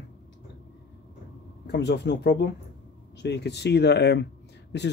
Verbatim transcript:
comes off no problem. So you can see that um, this is